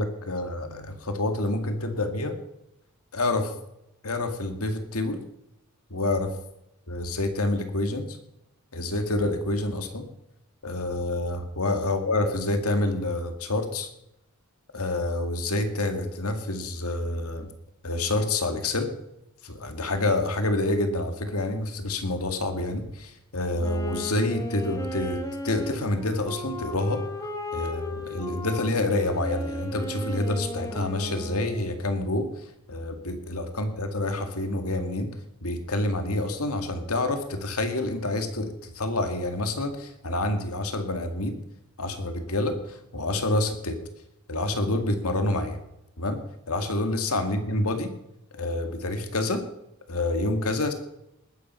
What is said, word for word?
لك آه، الخطوات اللي ممكن تبدأ بيها. اعرف اعرف البيفت تيبل، واعرف ازاي تعمل ايكويشنز، ازاي تقرا الايكويشن اصلا. آه، وأ- واعرف ازاي تعمل تشارتس، وازاي ت- تنفذ شارتس على الاكسل. ده حاجه حاجه بدائيه جدا على فكره، يعني ما تفتكرش الموضوع صعب يعني. آه، وازاي ت- ت- ت- تفهم الداتا اصلا، تقراها. آه، الداتا ليها قرايه معينه، يعني انت بتشوف الهيدرز بتاعتها ماشيه ازاي، هي كام رو، آه، ب- الارقام بتاعتها رايحه فين وجايه منين، بيتكلم عن ايه اصلا، عشان تعرف تتخيل انت عايز ت- تطلع ايه. يعني مثلا انا عندي عشرة بني ادمين، عشرة رجاله و10 ستات. العشرة دول بيتمرنوا معايا، تمام. العشرة دول لسه عاملين انبادي بتاريخ كذا، آه، يوم كذا.